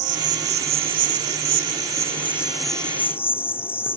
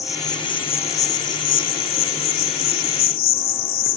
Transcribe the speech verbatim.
(no speech)